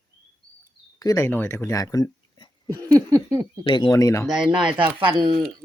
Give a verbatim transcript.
คือได้น้อยแต่คุณยายคุณ เลขงวดนี้เนาะ ได้น้อยถ้าฟัน